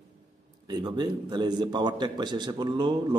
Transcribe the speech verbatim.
এইভাবে তাহলে যে পাওয়ারটা এক পাশে এসে পড়লো